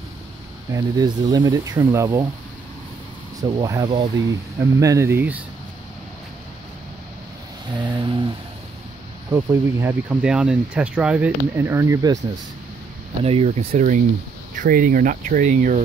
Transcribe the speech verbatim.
and it is the limited trim level, so we'll have all the amenities, and hopefully we can have you come down and test drive it and, and earn your business. I know you were considering trading or not trading your